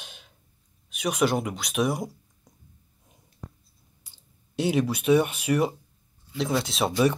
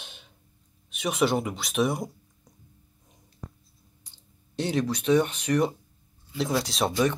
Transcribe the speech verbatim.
sur ce genre de booster et les boosters sur des convertisseurs bug